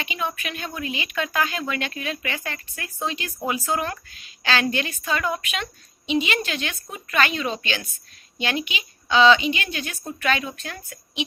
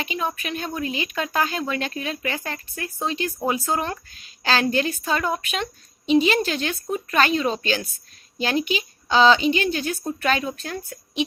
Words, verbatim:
Second option है वो relate करता है वर्नाक्यूलर प्रेस एक्ट से, so it is also wrong. And there is third option, Indian जजेस कुड ट्राई यूरोपियंस, यानी कि इंडियन जजेस कुड ट्राई यूरोपियंस, इट